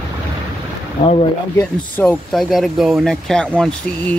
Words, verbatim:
All right, I'm getting soaked. I gotta go, and that cat wants to eat.